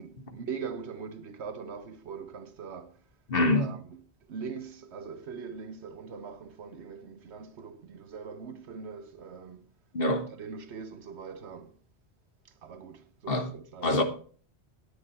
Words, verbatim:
mega guter Multiplikator nach wie vor. Du kannst da ähm, Links, also Affiliate-Links darunter machen von irgendwelchen Finanzprodukten, die du selber gut findest, ähm, ja. unter denen du stehst und so weiter. Aber gut. So also, ist es halt. Also